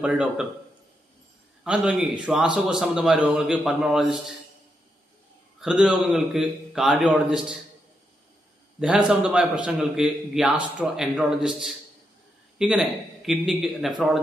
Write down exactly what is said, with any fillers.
പല്ല് ഡോക്ടർ, അങ്ങനെ തുടങ്ങി ശ്വാസകോശ സംബന്ധമായ രോഗങ്ങൾക്ക് പൾമണോളജിസ്റ്റ്, ഹൃദ്രോഗങ്ങൾക്ക് കാർഡിയോളജിസ്റ്റ്, ദഹന സംബന്ധമായ പ്രശ്നങ്ങൾക്ക് ഗ്യാസ്ട്രോ എൻട്രോളജിസ്റ്റ്, ഇങ്ങനെ കിഡ്നിക്ക് നെഫ്രോളജിസ്റ്റ്